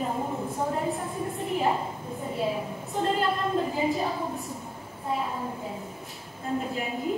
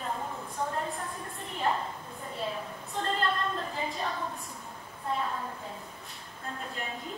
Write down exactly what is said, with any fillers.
Dahulu, saudari saksi bersedia? Bersedia ya. Saudari akan berjanji atau bersumpah? Saya akan berjanji. Akan berjanji?